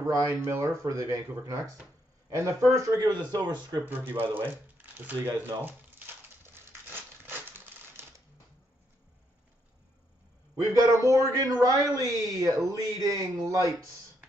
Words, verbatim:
Ryan Miller for the Vancouver Canucks. And the first rookie was a silver script rookie, by the way, just so you guys know. We've got a Morgan Rielly leading lights